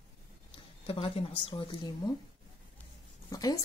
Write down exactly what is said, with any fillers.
دابا غادي نعصروا هذا الليمون.